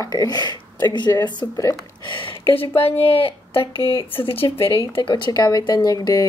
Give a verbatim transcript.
Okay. Takže super. Každopádně taky, co týče videí, tak očekávejte někdy